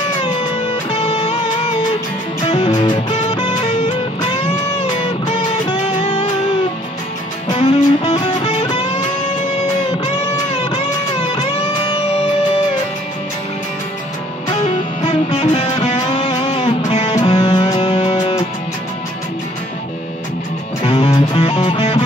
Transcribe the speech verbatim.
(no speech)